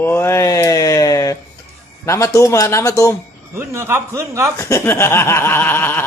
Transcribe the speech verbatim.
โอ้ยน้ำมะตูมเหรอน้ำมะตูมขึ้นนะครับขึ้นครับ